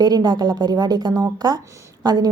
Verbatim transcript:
ഉപ്പേരി ഉണ്ടാക്കാനുള്ള പരിപാടിയൊക്കെ നോക്കാം. അതിന്